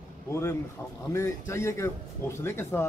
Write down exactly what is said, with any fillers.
और हमें चाहिए कि हौसले के साथ